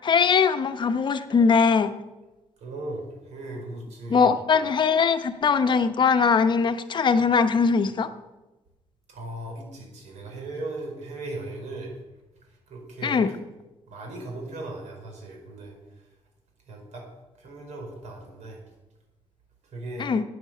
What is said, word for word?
해외여행 한번 가보고 싶은데, 어, 해외여행 가고 싶지. 뭐, 오빠는 해외여행 갔다 온 적 있거나 아니면 추천해줄 만한 장소 있어? 아, 있지, 있지. 내가 해외여행, 해외여행을 그렇게 응. 많이 가본 편은 아니야, 사실. 근데 그냥 딱 평균적으로 갔다 왔는데 되게 응.